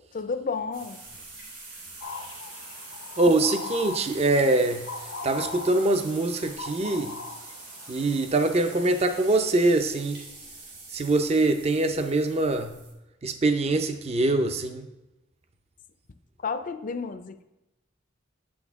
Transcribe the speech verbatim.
Tudo bom. Ô, o seguinte, é, tava escutando umas músicas aqui e tava querendo comentar com você, assim, se você tem essa mesma experiência que eu, assim. Qual tipo de música?